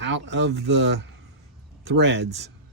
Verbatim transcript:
out of the threads